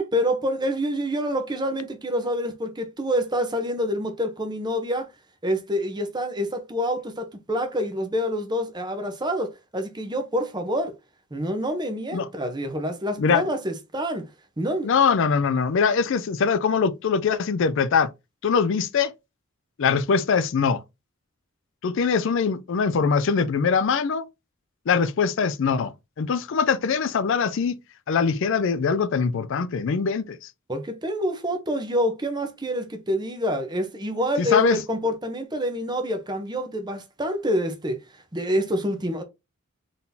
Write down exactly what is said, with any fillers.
Pero por, yo, yo, yo lo que realmente quiero saber es por qué tú estás saliendo del motel con mi novia, este, y está, está tu auto, está tu placa, y los veo a los dos eh, abrazados. Así que yo, por favor, no, no me mientas, no. viejo, las, las Mira, pruebas están. No, no, no, no, no, no. Mira, es que será de cómo lo, tú lo quieras interpretar. ¿Tú nos viste? La respuesta es no. ¿Tú tienes una, una información de primera mano? La respuesta es no. Entonces, ¿cómo te atreves a hablar así a la ligera de, de algo tan importante? No inventes. Porque tengo fotos yo. ¿Qué más quieres que te diga? Es igual ¿Sí sabes? El, el comportamiento de mi novia cambió de bastante de, este, de estos últimos...